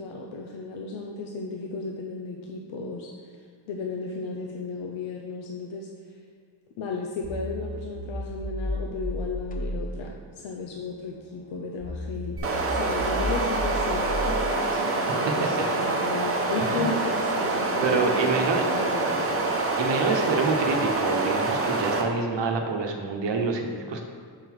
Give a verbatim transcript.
hago, pero en general los avances científicos dependen de equipos, dependen de financiación de gobiernos, entonces, vale, sí puede haber una persona trabajando en algo, pero igual va a venir otra, ¿sabes? U otro equipo que trabaje y... Pero imagina ese extremo crítico, digamos que ya está diezmada la población mundial y los científicos